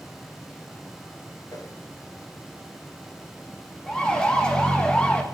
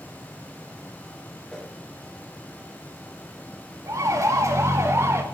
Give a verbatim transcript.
(no speech)